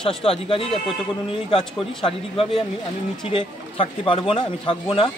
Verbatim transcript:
স্বাস্থ্য আধিকারিক প্রটোকল অনুযায়ী কাজ করি। শারীরিকভাবে আমি আমি মিছিলে থাকতে পারবো না, আমি থাকবো না।